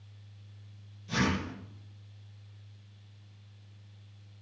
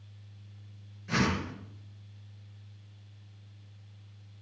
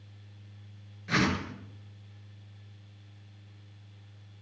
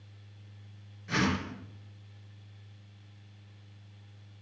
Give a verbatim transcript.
(no speech)